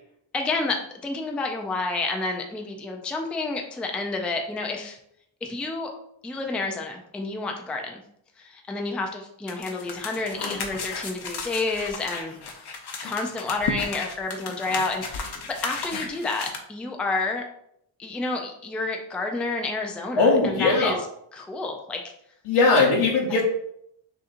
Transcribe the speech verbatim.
Again, thinking about your why and then maybe, you know, jumping to the end of it, you know, if if you you live in Arizona and you want to garden, and then you have to, f you know, handle these one hundred eight, one hundred thirteen degree days and constant watering or or everything will dry out, and but after you do that, you are you know, you're a gardener in Arizona, Oh, and that yeah. is cool, like, Yeah, and even get